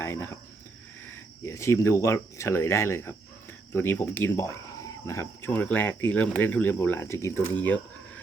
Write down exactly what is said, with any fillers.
นะครับเดี๋ยวชิมดูก็เฉลยได้เลยครับตัวนี้ผมกินบ่อยนะครับช่วงแรกๆที่เริ่มเล่นทุเรียนโบราณจะกินตัวนี้เยอะ